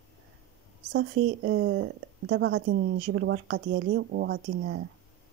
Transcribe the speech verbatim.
صافي. دابا غادي نجيب الورقه ديالي وغادي